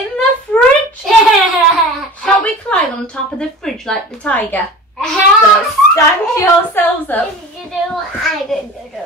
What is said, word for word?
In the fridge? Shall we climb on top of the fridge like the tiger? So stand yourselves up.